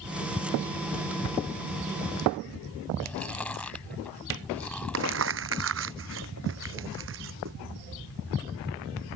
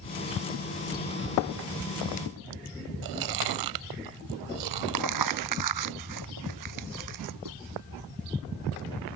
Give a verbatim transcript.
(no speech)